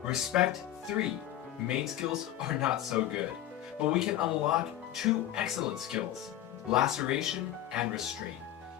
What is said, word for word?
Respect three. Main skills are not so good, but we can unlock two excellent skills, Laceration and Restraint.